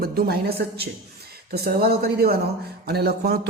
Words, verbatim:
બધું માઇનસ જ છે. તો સરવાળો કરી દેવાનો અને લખવાનું